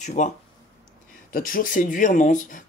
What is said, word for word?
tu vois. Tu dois toujours séduire mon,